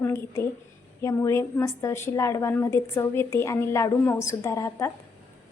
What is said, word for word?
घेते. यामुळे मस्त अशी लाडवांमध्ये चव येते आणि लाडू मऊसुद्धा राहतात.